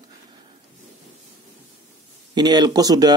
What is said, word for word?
Ini elko sudah